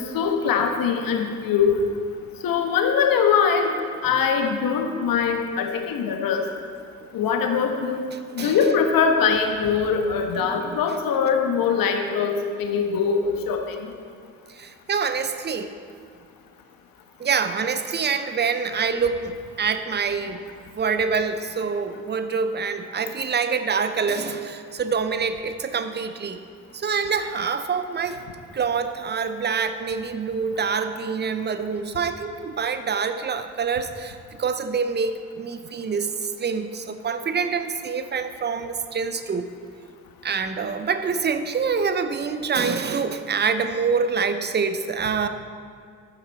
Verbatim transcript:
So classy and cute. So once in a while, I don't mind uh, taking the risk. What about you? Do you prefer buying more uh, dark clothes or more light clothes when you go shopping? Yeah, honestly, yeah, honestly, and when I look at my wardrobe, so wardrobe, and I feel like a dark colors so dominate. It's a completely so, and a half of my cloth are black, navy blue, dark green, and maroon. So I think buy dark clo- colors because they make me feel slim, so confident and safe, and from stress too. And uh, but recently I have been trying to add more light shades. Uh,